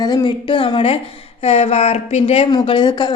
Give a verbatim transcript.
അത് മിട്ടു നമ്മുടെ വാർപ്പിൻ്റെ മുകളിൽ